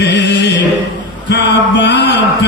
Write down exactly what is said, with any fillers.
Kaaba